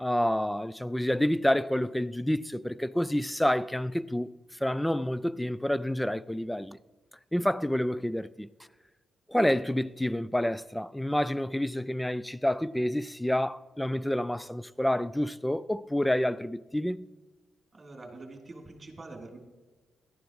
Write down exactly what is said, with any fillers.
a diciamo così, ad evitare quello che è il giudizio, perché così sai che anche tu, fra non molto tempo, raggiungerai quei livelli. Infatti volevo chiederti: qual è il tuo obiettivo in palestra? Immagino che, visto che mi hai citato i pesi, sia l'aumento della massa muscolare, giusto? Oppure hai altri obiettivi? Allora, l'obiettivo principale per m